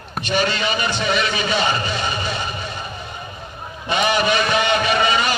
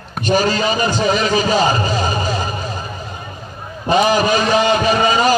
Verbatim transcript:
Jorianer Sohail Gujar. Ah, bhaiya kar rana